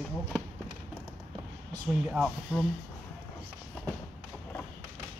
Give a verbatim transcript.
Swing it out the front.